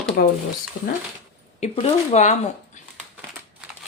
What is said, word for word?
ఒక బౌల్ పోసుకున్నా. ఇప్పుడు వాము